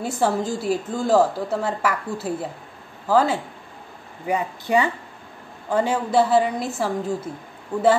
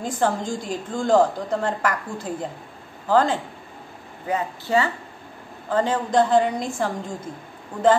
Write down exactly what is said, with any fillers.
ની સમજૂતી એટલું લો તો તમારે પાકું થઈ જાય હો ને. વ્યાખ્યા અને ઉદાહરણની સમજૂતી. ઉદાહરણ